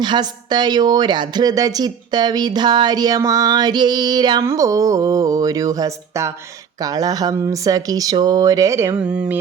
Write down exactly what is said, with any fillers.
ഹസ്തയോരധൃതചിത്തവിധാര്യമാര്യൈരമ്പോരുഹസ്ത കളഹംസ കിശോരരമ്യ